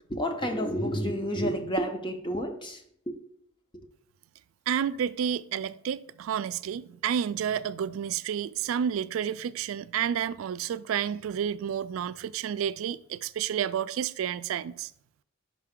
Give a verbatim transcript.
What kind of books do you usually gravitate towards? I'm pretty eclectic, honestly. I enjoy a good mystery, some literary fiction, and I'm also trying to read more nonfiction lately, especially about history and science.